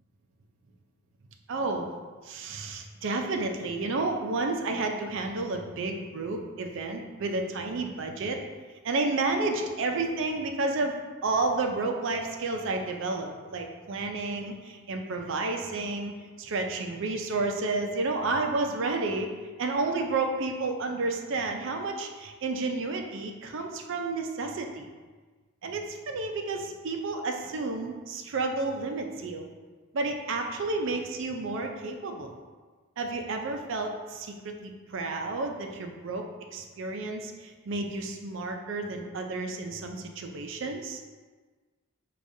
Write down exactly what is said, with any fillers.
Oh, definitely. You know, once I had to handle a big group event with a tiny budget, and I managed everything because of all the rope life skills I developed, like planning, improvising, stretching resources. You know, I was ready, and only broke people understand how much ingenuity comes from necessity. And it's funny because people assume struggle limits you, but it actually makes you more capable. Have you ever felt secretly proud that your broke experience made you smarter than others in some situations?